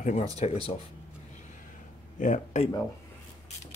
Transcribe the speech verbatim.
I think we'll have to take this off. Yeah, eight mil.